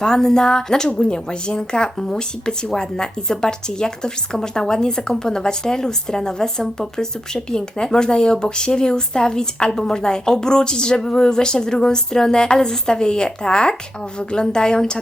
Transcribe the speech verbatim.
wanna, znaczy ogólnie łazienka musi być ładna i zobaczcie, jak to wszystko można ładnie zakomponować. Te lustra nowe są po prostu przepiękne. Można je obok siebie ustawić, albo można je obrócić, żeby były właśnie w drugą stronę, ale zostawię je tak. O, wyglądają